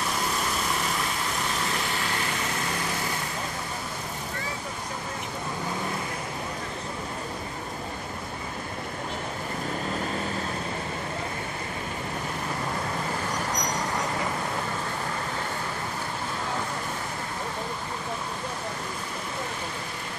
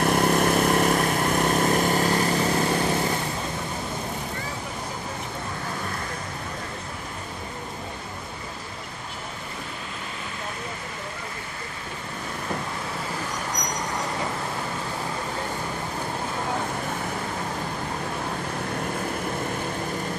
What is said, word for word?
(no speech)